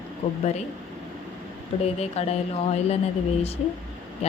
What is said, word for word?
కొబ్బరి. ఇప్పుడు ఇదే కడాయిలో ఆయిల్ అనేది వేసి